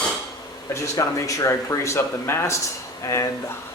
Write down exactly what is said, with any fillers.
I just got to make sure I brace up the mast and